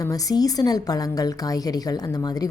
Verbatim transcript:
நம்ம சீசனல் பழங்கள், காய்கறிகள் அந்த மாதிரி